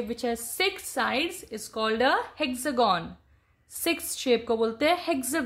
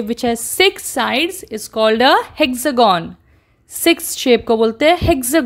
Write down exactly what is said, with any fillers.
which has six sides is called a hexagon. Six shape को बोलते हैं hexagon.